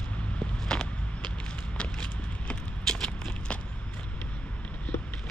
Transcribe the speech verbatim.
(no speech)